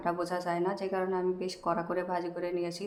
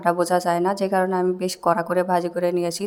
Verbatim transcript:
বোঝা যায় না, যে কারণে আমি বেশ কড়া করে ভাজি করে নিয়েছি।